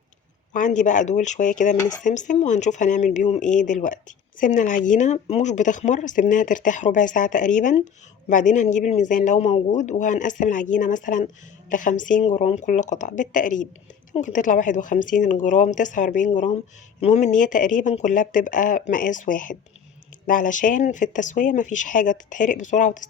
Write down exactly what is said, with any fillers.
وعندي بقى دول شويه كده من السمسم وهنشوف هنعمل بيهم ايه دلوقتي. سيبنا العجينه مش بتخمر، سيبناها ترتاح ربع ساعه تقريبا، وبعدين هنجيب الميزان لو موجود وهنقسم العجينه مثلا لخمسين جرام كل قطعه بالتقريب، ممكن تطلع واحد وخمسين جرام تسعة واربعين جرام، المهم ان هي تقريبا كلها بتبقى مقاس واحد، ده علشان في التسويه مفيش حاجه تتحرق بسرعه وتستوي